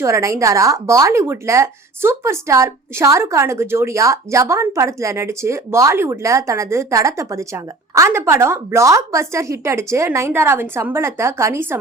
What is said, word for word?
Nayanthara பாலிவுட்ல super star Shahrukh கானுக்கு ஜோடியா ஜவான் படத்துல நடிச்சு பாலிவுட்ல தனது தடத்தை பதிச்சாங்க. அந்த படம் பிளாக் பஸ்டர் ஹிட் அடிச்சு நயன்தாராவின் சம்பளத்தை கணிசமா